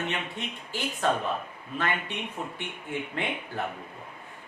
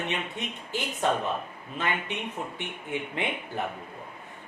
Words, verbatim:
नियम ठीक एक साल बाद उन्नीस सौ अड़तालीस में लागू हुआ।